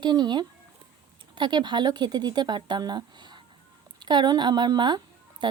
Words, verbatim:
কে নিয়ে তাকে ভালো খেতে দিতে পারতাম না, কারণ আমার মা